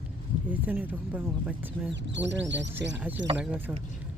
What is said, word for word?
예전에도 한번 와봤지만 오늘은 날씨가 아주 맑아서